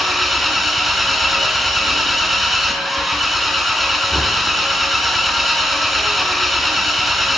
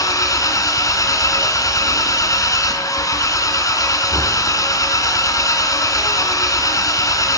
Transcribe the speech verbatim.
(no speech)